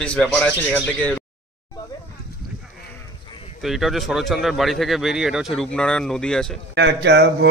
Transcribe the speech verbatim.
বেশ ব্যাপার আছে যেখান থেকে। তো এটা হচ্ছে শরৎচন্দ্রের বাড়ি থেকে বেরিয়ে এটা হচ্ছে রূপনারায়ণ নদী আছে।